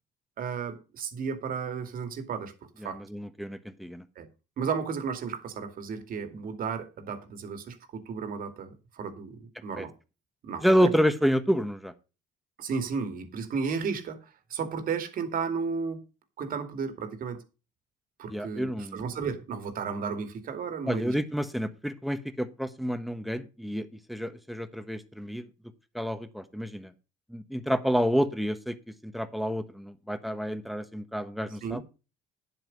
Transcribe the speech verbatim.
ah, cedia para eleições antecipadas, porque de Ya, mas facto ele não caiu na cantiga, né? é. Mas há uma coisa que nós temos que passar a fazer, que é mudar a data das eleições, porque outubro é uma data fora do É normal. péssimo. Não. Já da outra vez foi em outubro, não já? Sim, sim, e por isso que ninguém arrisca. Só protege quem está no, quem está no poder, praticamente. Porque Ya, eu as pessoas vão não. saber, não vou estar a mudar o Benfica agora, não Olha, eu arrisco. digo-te uma cena, prefiro que o Benfica próximo ano não ganhe e, e seja, seja outra vez tremido do que ficar lá o Rui Costa. Imagina, entrar para lá o outro, e eu sei que se entrar para lá outro não, vai, estar, vai entrar assim um bocado, um gajo não sabe, Sim,